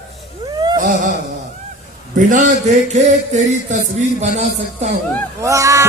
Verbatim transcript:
बिना देखे तेरी तस्वीर बना सकता हूँ।